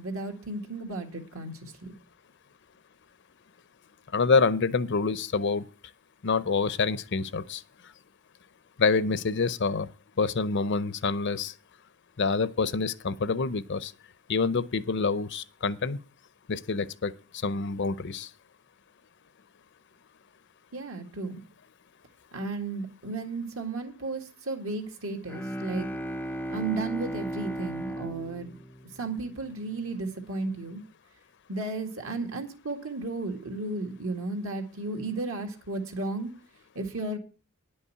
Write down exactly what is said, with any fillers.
without thinking about it consciously. Another unwritten rule is about not oversharing screenshots, private messages, or personal moments unless the other person is comfortable, because even though people love content, they still expect some boundaries. Yeah, true. And when someone posts a vague status like, I'm done with everything, or some people really disappoint you, there's an unspoken rule, rule, you know, that you either ask what's wrong if you're